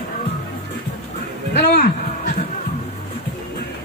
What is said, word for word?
Dalawa.